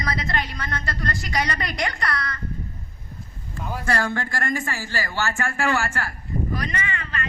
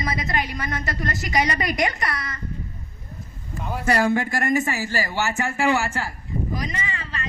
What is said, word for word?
मध्येच राहिली मग नंतर तुला शिकायला भेटेल का? बाबासाहेब आंबेडकरांनी सांगितलंय वाचाल तर वाचाल. हो ना.